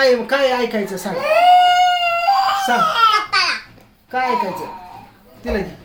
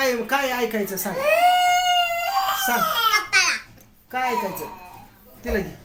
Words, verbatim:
काय काय ऐकायचं सांग सांग काय ऐकायचं तिला